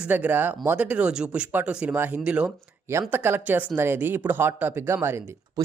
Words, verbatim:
దగ్గర మొదటి రోజు పుష్ప టూ సినిమా హిందీలో ఎంత కలెక్ట్ చేస్తుంది అనేది ఇప్పుడు హాట్ టాపిక్గా మారింది.